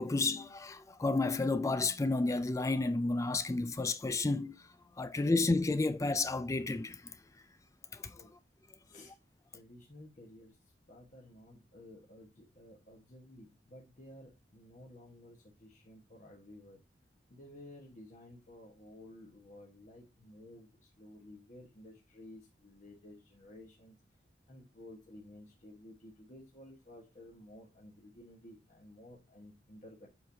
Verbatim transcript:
Purpose. I've got my fellow participant on the other line, and I'm going to ask him the first question. Are traditional career paths outdated? Traditional careers paths are not uh, urg- uh, observably, but they are no longer sufficient for everyone. They were designed for a whole world, like moved slowly, where industries, latest generations, and goals remain stability. Today's world faster, more uncertainty, and more un- interconnected.